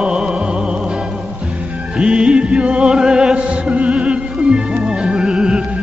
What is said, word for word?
이별의 슬픈 밤을